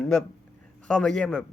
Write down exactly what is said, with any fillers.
แบบเข้ามาแย่งแบบ